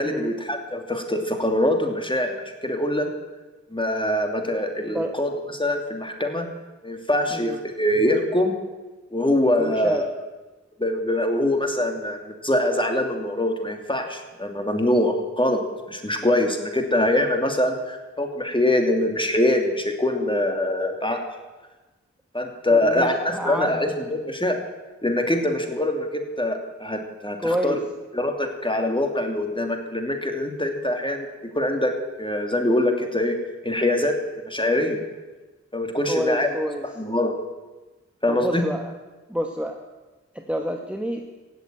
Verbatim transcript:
اللي يتحكم في اخت... في قراراته المشاعر. عشان كده يقول لك ما ما ت... القاضي مثلا في المحكمه ما ينفعش يحكم وهو وهو مثلا زعلان من مراته، ما ينفعش، ممنوع، غلط، مش مش كويس انك انت هيعمل مثلا حكم حيادي مش حيادي، مش هيكون عدل. فانت قاعد الناس كلها قاعده من غير مشاعر، لانك انت مش مجرد انك انت هتختار قراراتك على الواقع اللي قدامك، لانك انت انت احيانا يكون عندك زي ما بيقول لك انت ايه انحيازات مشاعريه، فما بتكونش عارف من ورا. فاهم قصدي؟ بص بقى بص بقى انت لو سالتني